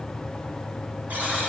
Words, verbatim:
(no speech)